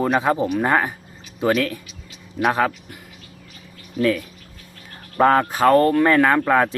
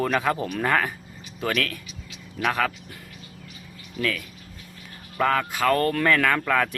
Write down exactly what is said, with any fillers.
นะครับผมนะฮะตัวนี้นะครับนี่ปลาเขาแม่น้ำปลาจี